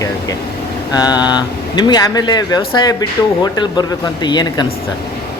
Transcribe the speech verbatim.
Okay ನಿಮಗೆ ಆಮೇಲೆ ವ್ಯವಸಾಯ ಬಿಟ್ಟು ಹೋಟೆಲ್ ಬರಬೇಕು ಅಂತ ಏನಕ್ಕೆ ಅನಿಸ್ತು?